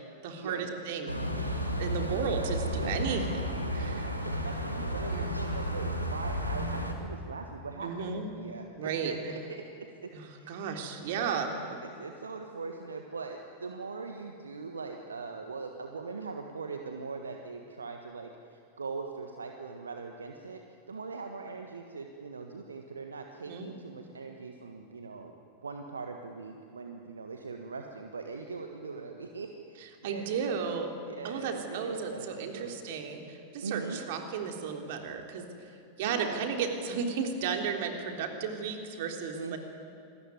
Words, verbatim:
the hardest thing in the world to do anything. Mm-hmm. Right. Oh, gosh, yeah. It's so unfortunate, but the more you do, like, uh, well, uh, women have reported the more that they try to, like, go through cycles rather against it, the more they have more energy to, you know, do things because they're not taking too much energy from, you know, one part of the week when, you know, they should have been resting. But yeah, you get what, you get what I mean. I do. Oh, Yeah. that's oh, that's so interesting. To start tracking this a little better, because yeah, to kind of get some things done during my productive weeks versus like